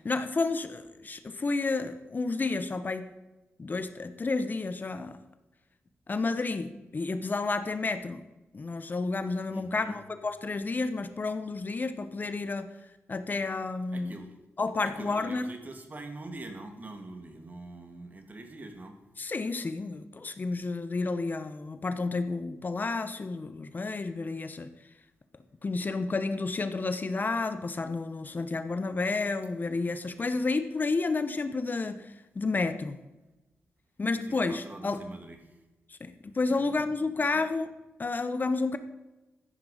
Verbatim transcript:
Não, fomos, fui eh, uns dias só para aí, dois, três dias a, a Madrid, e apesar de lá ter metro, nós alugámos na mesma um carro, não foi para os três dias, mas para um dos dias, para poder ir a- até a- Aquilo, ao Parque aquilo Warner. aproveita-se bem num dia, não? Não, num dia, num, em três dias, não? Sim, sim, conseguimos eh, ir ali à, à parte onde tem o Palácio dos Reis, ver aí essa, conhecer um bocadinho do centro da cidade, passar no, no Santiago Bernabéu, ver aí essas coisas. Aí por aí andamos sempre de, de metro. Mas E depois, quatro horas em al- Madrid. sim, depois alugámos o carro, ah, alugámos um carro